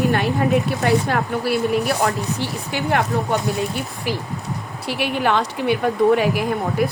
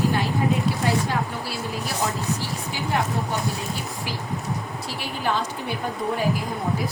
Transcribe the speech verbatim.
Nine hundred के price में आप लोगों को ये मिलेंगे ओडिसी, इस पर भी आप लोगों को अब मिलेगी फ्री। ठीक है, ये लास्ट के मेरे पास दो रह गए हैं मोटिव्स।